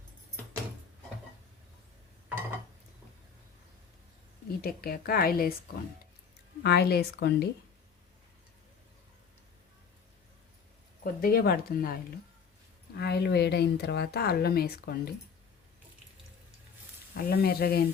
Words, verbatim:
heat ఎక్కాక oil వేసుకోండి oil వేసుకోండి కొద్దిగా పడుతుంది ఆయిల్ ఆయిల్ వేడైన తర్వాత అల్లం వేసుకోండి అల్లం ఎర్రగైన